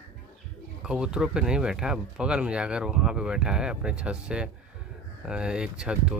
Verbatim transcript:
कबूतरों पे नहीं बैठा, बगल में जाकर वहाँ पे बैठा है अपने छत से एक छत दूर।